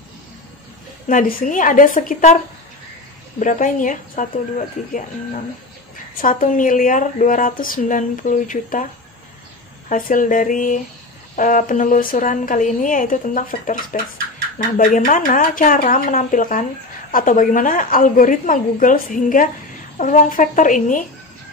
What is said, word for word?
Nah, di sini ada sekitar berapa ini ya? satu, dua, tiga, enam. satu miliar dua ratus sembilan puluh juta hasil dari uh, penelusuran kali ini, yaitu tentang vector space. Nah, bagaimana cara menampilkan atau bagaimana algoritma Google sehingga ruang vektor ini